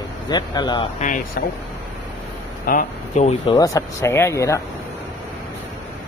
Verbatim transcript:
Z L hai sáu đó, chùi rửa sạch sẽ vậy đó.